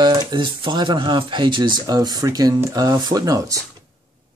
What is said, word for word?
Uh, there's five and a half pages of freaking uh, footnotes.